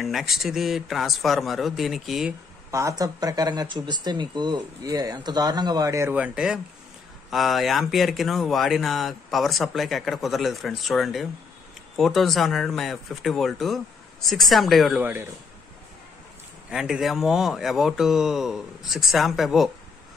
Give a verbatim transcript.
Next ఇది transformer. దీనికి పాత ప్రకారంగా చూపిస్తే మీకు ఎంత దారుణంగా వాడారు అంటే ఆ యాంపియర్ కిను వాడిన పవర్ సప్లైకి ఎక్కడ కుదరలేదు ఫ్రెండ్స్. చూడండి, four thousand seven hundred fifty volt six amp డయోడ్లు వాడారు. అండ్ ఇదేమో అబౌట్ సిక్స్ యాంప్ అబో